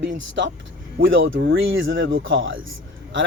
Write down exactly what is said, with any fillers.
being stopped without reasonable cause.